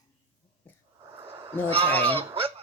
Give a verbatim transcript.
military. Uh,